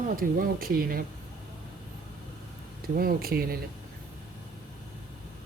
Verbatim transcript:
ก็ถือว่าโอเคนะครับถือว่าโอเคเลยแหละ